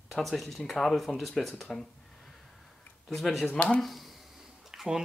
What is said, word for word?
tatsächlich den Kabel vom Display zu trennen. Das werde ich jetzt machen. Und